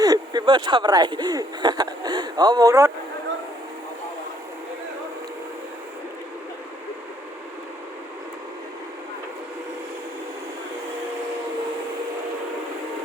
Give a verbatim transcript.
พี่เบิร์ดทำอะไรอ๋อโบกรถ